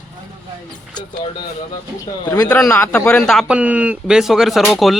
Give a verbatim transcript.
तर मित्रांनो आतापर्यंत आपण बेस वगैरे सर्व खोल